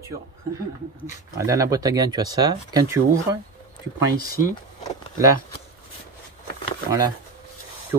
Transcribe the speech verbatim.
Dans la boîte à gants, tu as ça. Quand tu ouvres, tu prends ici, là, voilà.